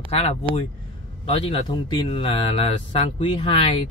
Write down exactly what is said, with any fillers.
khá là vui. Đó chính là thông tin là là sang quý hai